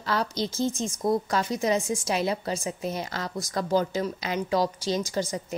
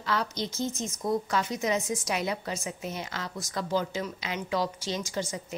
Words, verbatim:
आप एक ही चीज़ को काफ़ी तरह से स्टाइल अप कर सकते हैं। आप उसका बॉटम एंड टॉप चेंज कर सकते हैं।